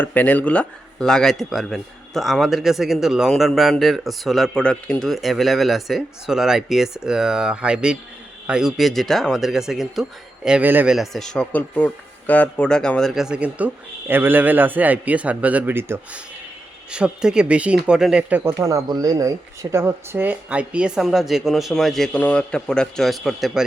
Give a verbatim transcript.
প্যানেলগুলো লাগাইতে পারবেন। তো আমাদের কাছে কিন্তু লংরান ব্র্যান্ডের সোলার প্রোডাক্ট কিন্তু অ্যাভেলেবেল আছে। সোলার আইপিএস হাইব্রিড ইউপিএস যেটা আমাদের কাছে কিন্তু অ্যাভেলেবেল আছে। সকল প্রকার প্রোডাক্ট আমাদের কাছে কিন্তু অ্যাভেলেবেল আছে আইপিএস হাটবাজার বিডিতে। সবথেকে বেশি ইম্পর্ট্যান্ট একটা কথা না বললেই নয়, সেটা হচ্ছে আইপিএস আমরা যে কোনো সময় যে কোনো একটা প্রোডাক্ট চয়েস করতে পারি।